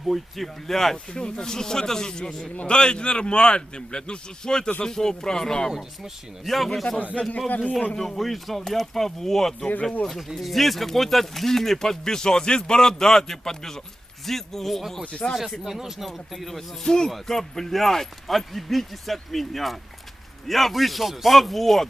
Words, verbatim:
Бойте, блядь, что это за... Дай нормальным, блядь, ну что это за шоу-программа? Я вышел, блядь, по воду, вышел я по воду, блядь. Здесь какой-то длинный подбежал, здесь бородатый подбежал. Здесь, ну, успокойтесь, сейчас не нужно утрировать ситуацию. Сука, блядь, отъебитесь от меня. Я вышел по воду.